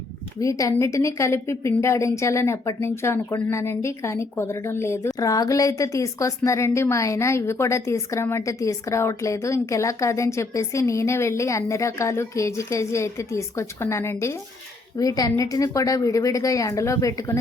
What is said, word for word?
వీటన్నిటిని కలిపి పిండి ఆడించాలని ఎప్పటి నుంచో అనుకుంటున్నానండి, కానీ కుదరడం లేదు. రాగులు అయితే తీసుకొస్తున్నారండి మా ఆయన, ఇవి కూడా తీసుకురామంటే తీసుకురావట్లేదు. ఇంకెలా కాదని చెప్పేసి నేనే వెళ్ళి అన్ని రకాలు కేజీ కేజీ అయితే తీసుకొచ్చుకున్నానండి. వీటన్నిటిని కూడా విడివిడిగా ఎండలో పెట్టుకుని